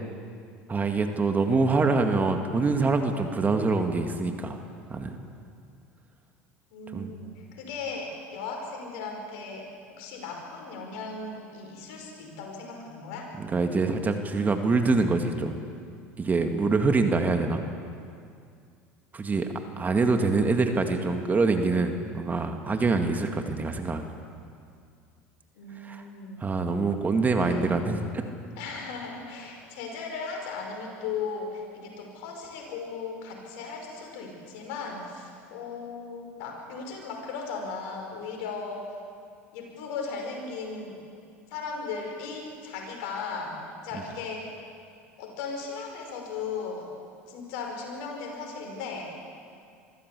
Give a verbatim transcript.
아, 이게 또 너무 화를 하면 보는 사람도 좀 부담스러운 게 있으니까 나는 좀. 음, 그게 여학생들한테 혹시 나쁜 영향이 있을 수도 있다고 생각하는 거야? 그러니까 이제 살짝 주위가 물드는 거지 좀. 이게 물을 흐린다 해야 되나? 굳이 아- 안 해도 되는 애들까지 좀 끌어당기는 뭔가 악영향이 있을 것 같아 내가 생각. 음, 아, 너무 꼰대 마인드 같은. 제재를 하지 않으면 또 이게 또 퍼지고 같이 할 수도 있지만, 어, 나 요즘 막 그러잖아. 오히려 예쁘고 잘생긴 사람들이 자기가, 자, 이게 어떤 실험에서도 진짜로 증명된 사실인데,